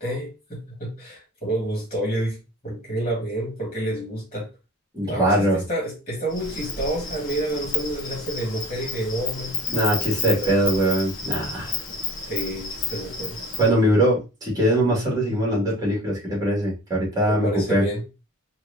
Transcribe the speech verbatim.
¿Eh? No me gustó, yo dije: "¿Por qué la ven? ¿Por qué les gusta?". No, pues, es que Raro. está está muy chistosa, mira, solo le hace de mujer y de hombre. No, chiste de pedo, weón. Nah. Sí, chiste de pedo. Bueno, mi bro, si quieres más tarde seguimos hablando de películas, ¿qué te parece? Que ahorita Me me parece ocupé. bien.